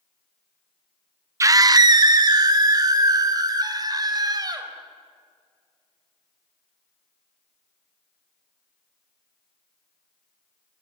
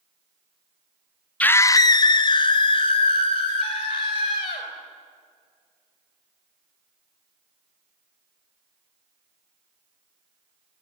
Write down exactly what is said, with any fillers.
(no speech)